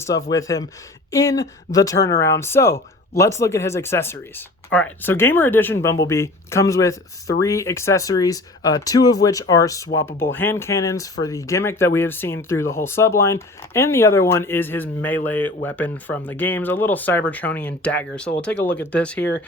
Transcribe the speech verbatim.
stuff with him in the turnaround. So let's look at his accessories. All right, so Gamer Edition Bumblebee comes with three accessories, uh, two of which are swappable hand cannons for the gimmick that we have seen through the whole subline, and the other one is his melee weapon from the games, a little Cybertronian dagger. So we'll take a look at this here.